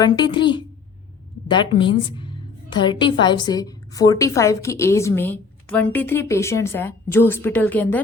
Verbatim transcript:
twenty three, that means thirty five से forty five की as में ट्वेंटी थ्री पेशेंट्स हैं जो हॉस्पिटल के अंदर